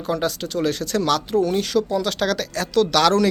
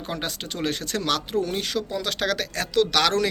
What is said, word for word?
কন্ট্রাস্টে চলে এসেছে মাত্র উনিশশো পঞ্চাশ টাকাতে। এত দারুণ